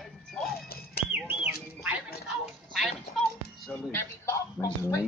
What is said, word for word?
ไปไม่เข้าไปไม่เข้าแต่มีล็อก